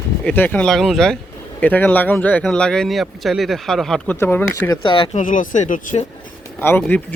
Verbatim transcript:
এটা এখানে লাগানো যায়, এটা এখানে লাগানো যায়, এখানে লাগাই নিয়ে আপনি চাইলে এটা আরও হার্ড করতে পারবেন। সেক্ষেত্রে আর একটা নজল আছে, এটা হচ্ছে আরও গ্রিপ